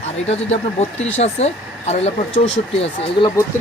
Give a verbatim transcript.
আর এটা যদি আপনার বত্রিশ আছে আর হলো আপনার চৌষট্টি আছে, এগুলো বত্রিশ